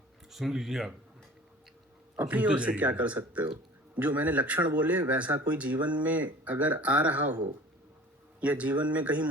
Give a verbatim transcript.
सुन लीजिए आप, अपनी ओर से क्या कर सकते हो? जो मैंने लक्षण बोले वैसा कोई जीवन में अगर आ रहा हो या जीवन में कहीं